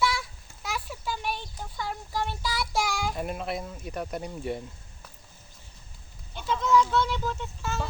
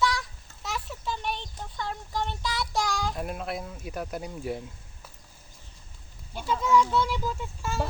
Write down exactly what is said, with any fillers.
Ito, nasa tomato farm kami, tate. Ano na kayong itatanim dyan? Ito pala, goni butas lang.